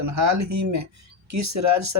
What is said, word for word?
हाल ही में किस राज्य